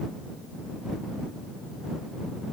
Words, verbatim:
(no speech)